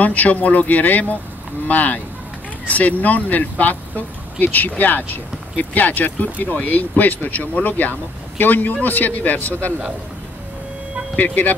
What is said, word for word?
Non ci omologheremo mai, se non nel fatto che ci piace, che piace a tutti noi, e in questo ci omologhiamo, che ognuno sia diverso dall'altro. Perché la